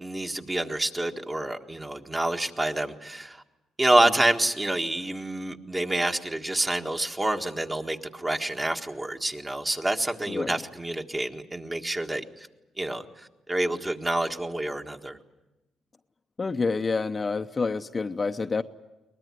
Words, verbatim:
needs to be understood or, you know, acknowledged by them. You know, a lot of Mhm. times, you know, you, m- they may ask you to just sign those forms and then they'll make the correction afterwards, you know. So that's something you would have Right. to communicate and, and make sure that, you know, they're able to acknowledge one way or another. Okay, yeah, no, I feel like that's good advice. I definitely